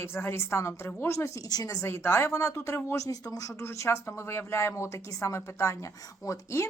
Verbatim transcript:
взагалі станом тривожності, і чи не заїдає вона ту тривожність, тому що дуже часто ми виявляємо такі саме питання. От, і